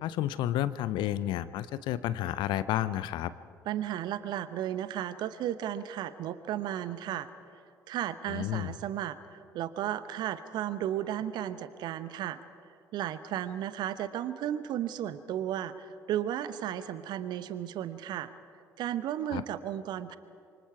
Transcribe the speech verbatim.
ถ้าชุมชนเริ่มทำเองเนี่ยมักจะเจอปัญหาอะไรบ้างอะครับปัญหาหลักๆเลยนะคะก็คือการขาดงบประมาณค่ะขาดอือาสามสมัครแล้วก็ขาดความรู้ด้านการจัดการค่ะหลายครั้งนะคะจะต้องพึ่งทุนส่วนตัวหรือว่าสายสัมพันธ์ในชุมชนค่ะการร่วมมือกับครับองค์กร